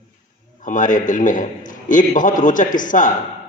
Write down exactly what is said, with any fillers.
हमारे दिल में है। एक बहुत रोचक किस्सा